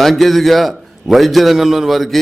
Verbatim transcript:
సాంకేతిక వైద్య రంగంలోని వారికి